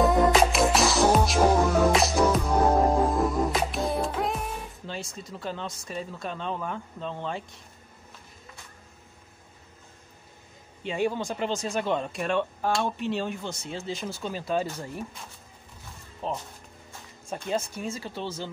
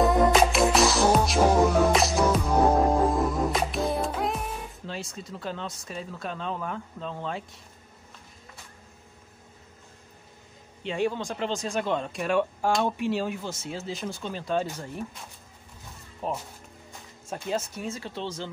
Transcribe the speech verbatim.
Se não é inscrito no canal, se inscreve no canal lá, dá um like. E aí eu vou mostrar pra vocês agora. Eu quero a opinião de vocês, deixa nos comentários aí. Ó, essa aqui é as quinze que eu tô usando